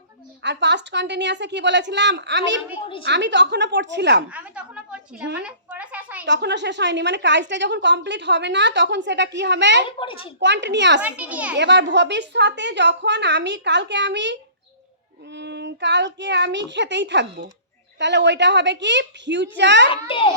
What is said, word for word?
আর past কন্টিনিউয়াসে কি বলেছিলাম আমি আমি তখনও পড়ছিলাম আমি তখনও পড়ছিলাম মানে পড়া শেষ হয়নি তখনও শেষ হয়নি মানে কাজটা যখন কমপ্লিট হবে না তখন সেটা কি হবে কন্টিনিউয়াস এবার ভবিষ্যতে যখন আমি কালকে আমি কালকে আমি খেতেই থাকবো তাহলে ওইটা হবে কি ফিউচার